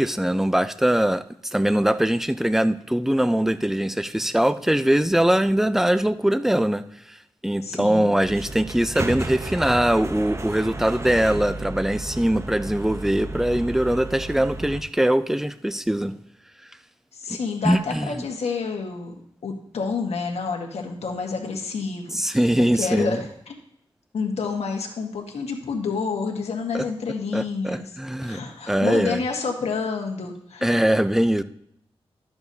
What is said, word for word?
isso, né? Não basta. Também não dá pra gente entregar tudo na mão da inteligência artificial, porque às vezes ela ainda dá as loucuras dela, né? Então a gente tem que ir sabendo refinar o, o resultado dela, trabalhar em cima pra desenvolver, pra ir melhorando até chegar no que a gente quer ou o que a gente precisa. Sim, dá até pra dizer o, o tom, né? Não, olha, eu quero um tom mais agressivo, eu Sim, sim. quero um tom mais com um pouquinho de pudor, dizendo nas entrelinhas, Ai, mordendo e ai. assoprando. É, bem isso.